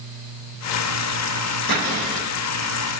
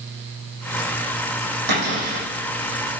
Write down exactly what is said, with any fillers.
(no speech)